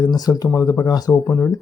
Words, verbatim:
नसेल तुम्हाला तर बघा असं ओपन होईल.